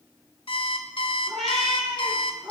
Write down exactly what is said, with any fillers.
(no speech)